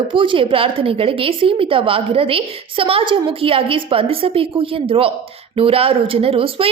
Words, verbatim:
ಪೂಜೆ ಪ್ರಾರ್ಥನೆಗಳಿಗೆ ಸೀಮಿತವಾಗಿರದೆ ಸಮಾಜಮುಖಿಯಾಗಿ ಸ್ಪಂದಿಸಬೇಕು ಎಂದರು. ನೂರಾರು ಜನರು ಸ್ವಯಂ